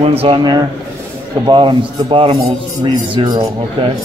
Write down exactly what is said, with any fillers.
Ones on there, the bottom's the bottom will read zero, okay?